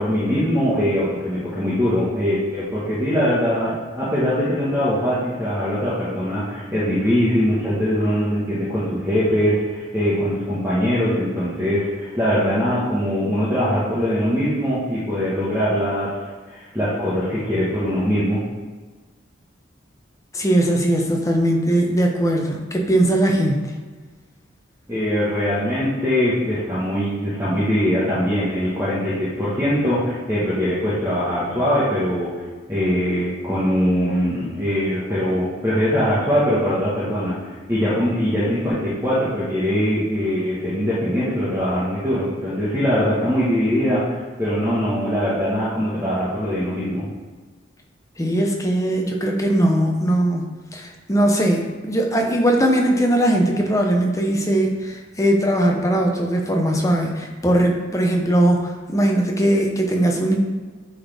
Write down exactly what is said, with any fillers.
por mí mismo, eh, porque es muy duro, eh, porque sí, la verdad, a pesar de que es un trabajo fácil, trabajar a otra persona es difícil, muchas veces uno no se entiende con sus jefes, eh, con sus compañeros, entonces, la verdad, nada, como uno trabajar por lo de uno mismo y poder lograr las, las cosas que quiere por uno mismo. Sí, eso sí, es totalmente de acuerdo. ¿Qué piensa la gente? Eh, realmente está muy, está muy dividida también. El cuarenta y seis por ciento eh, prefiere pues trabajar suave, pero eh, con un, eh, pero prefiere trabajar suave, pero para otra persona. Y ya, y ya el cincuenta y cuatro por ciento prefiere eh, ser independiente, pero trabajar muy duro. Entonces sí, la verdad está muy dividida, pero no, no, la verdad nada como trabajar por lo de uno mismo. Sí, es que yo creo que no, no, no sé. Yo, ah, igual también entiendo a la gente que probablemente dice eh, trabajar para otros de forma suave. Por, por ejemplo, imagínate que, que tengas un